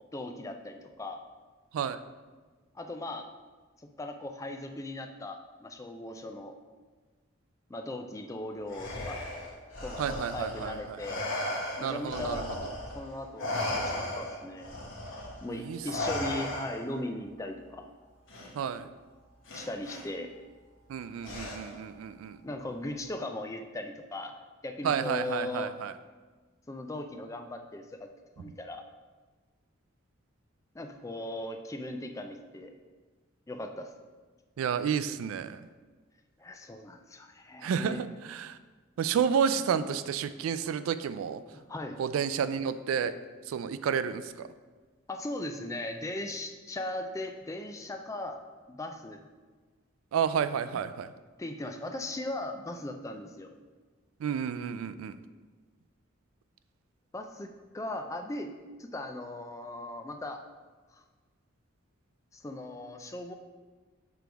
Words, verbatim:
同期だったりとか、はい、あとまあそこからこう配属になった、まあ、消防署の、まあ、同期同僚とかと仲良くなれて、なるほどなるほど。その後はそうですね、もう一緒に、はい、飲みに行ったりとか、はい、したりして、うんうんうんうんうんうんうん、なんかこう愚痴とかも言ったりとか、逆にこう、はいはいはいはいはい、その同期の頑張ってる姿とか見たら、なんかこう気分転換できてよかったっす。いや、いいっすね。そうなんですよね。消防士さんとして出勤する時も、はい、こう電車に乗ってその行かれるんですか？あ、そうですね。電車で電車かバス。あ、はいはいはいはい。って言ってました。私はバスだったんですよ。うんうんうんうんうん。バスか、あ、でちょっとあのー、またその消防